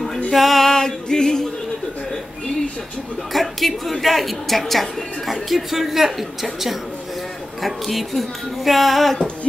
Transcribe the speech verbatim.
라기 가키프라 이차차 가키프라 이차차 가키프라